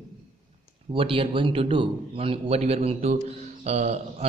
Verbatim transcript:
what you are going to do, what you are going to uh,